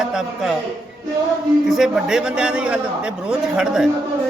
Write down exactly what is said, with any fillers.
ਤਬਕਾ ਕਿਸੇ ਵੱਡੇ ਬੰਦਿਆਂ ਦੀ ਗੱਲ ਤੇ ਵਿਰੋਧ ਖੜਦਾ ਹੈ।